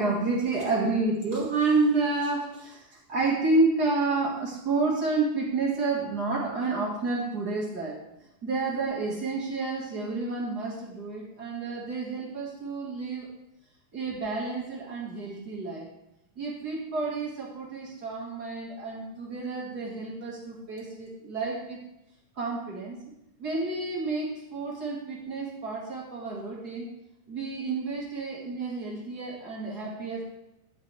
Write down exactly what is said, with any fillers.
completely agree with you, and uh, I think uh, sports and fitness are not an optional today's life. They are the essentials. Everyone must do it, and uh, they help us to live a balanced and healthy life. A fit body supports a strong mind, and together they help us to face with- life with confidence. When we make sports and fitness parts of our routine, we invest in a healthier and happier